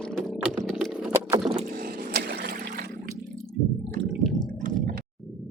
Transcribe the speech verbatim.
(no speech)